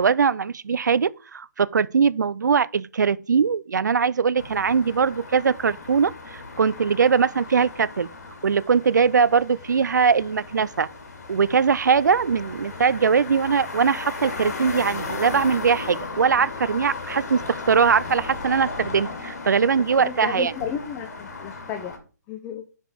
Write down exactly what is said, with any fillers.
جوازها ما بنعملش بيه حاجة. فكرتيني بموضوع الكراتين، يعني أنا عايزة أقول لِك أنا عندي برضه كذا كرتونة، كنت اللي جايبة مثلًا فيها الكاتل، واللي كنت جايبة برضه فيها المكنسة، وكذا حاجة من من ساعة جوازي وأنا وأنا حاطة الكراتين دي عندي، لا باعمل بيها حاجة ولا عارفة أرميها، حاسة مستخسراها، عارفة لا حاسة إن أنا هاستخدمها، فغالبًا جه وقتها يعني. محتاجة.